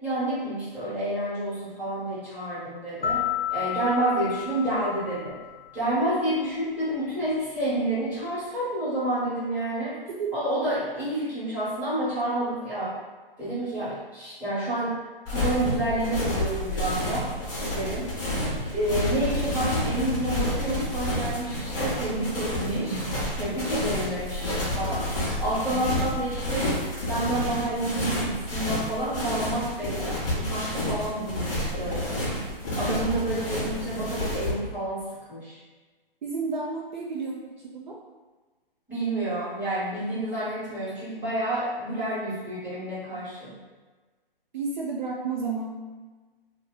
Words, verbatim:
"Ya, ne bileyim, işte, öyle eğlence olsun falan diye çağırdım." dedi. Eee, "Gelmez diye düşündüm, geldi." dedi. "Gelmez diye düşünüp" dedim, "bütün eski sevgililerini çağırsaydın o zaman." dedim yani. "A, o da iyi fikirmiş aslında ama çağırmadım." f Ya, dedim ki, "Ya, ş ya, şu an buranın güzelliğine bakıyorum şu anda." dedim. Eee, neyse bak benim yüzüme bakıyorum, sonra gelmiş, işte, tebrik etmiş. "Tebrik ederim." demiş falan. Alttan alttan da, işte, benden daha iyisinden falan sağlamak bekler. Utançlı falan demiş. Eee, adamın da böyle görünce bana bir elini falan sıkmış. Bizim damat bey biliyor mu peki bunu? Bilmiyor, yani bildiğini zannetmiyorum çünkü bayağı güler yüzlüydü Emine karşı. Bilse de bırakmaz ama.